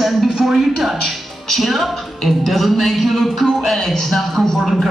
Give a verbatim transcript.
And before you touch, chin up. It doesn't make you look cool and it's not cool for the girl.